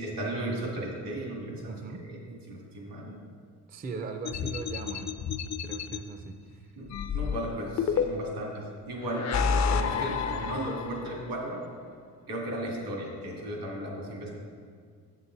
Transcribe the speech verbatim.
Está en el universo tres D y el universo Ultimate, si no estoy mal. Sí, algo así lo llaman. Creo que es así. No, vale, pues sí, son bastantes. Igual, no, no, fuerte el cuatro, creo que era la historia, que de hecho yo también la puse a investigar.